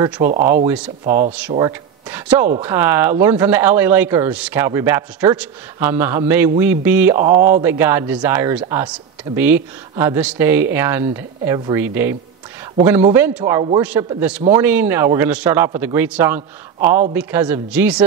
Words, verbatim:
church will always fall short. So, uh, learn from the L A Lakers, Calvary Baptist Church. Um, uh, may we be all that God desires us to be uh, this day and every day. We're going to move into our worship this morning. Uh, we're going to start off with a great song, All Because of Jesus.